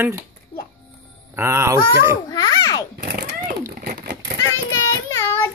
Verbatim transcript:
Yes. Ah, okay. Oh, hi. Hi.